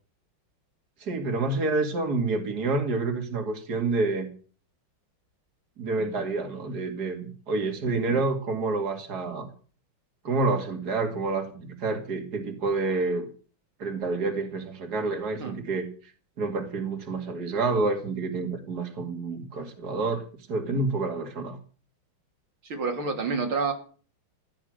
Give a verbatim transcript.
Sí, pero más allá de eso, en mi opinión, yo creo que es una cuestión de, de mentalidad, ¿no? De, de, oye, ese dinero, ¿cómo lo vas a, cómo lo vas a emplear? ¿Cómo lo vas a utilizar? ¿Qué, qué tipo de rentabilidad tienes pensado sacarle, ¿no? Hay gente Mm, que tiene un perfil mucho más arriesgado, hay gente que tiene un perfil más con- conservador. Eso depende un poco de la persona. Sí, por ejemplo, también otra.